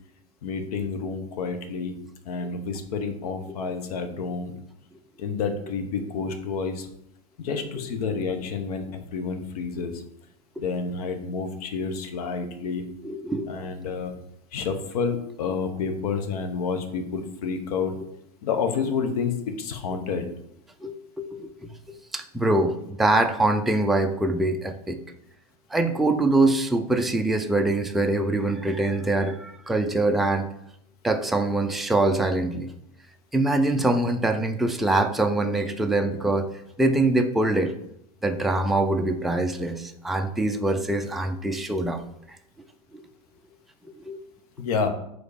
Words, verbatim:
meeting room quietly and whispering of files are drawn in that creepy ghost voice just to see the reaction when everyone freezes. Then I'd move chairs slightly and uh, shuffle uh, papers and watch people freak out. The office would think it's haunted. Bro, that haunting vibe could be epic. I'd go to those super serious weddings where everyone pretends they are cultured and tuck someone's shawl silently. Imagine someone turning to slap someone next to them because they think they pulled it. The drama would be priceless. Aunties versus aunties showdown. Yeah.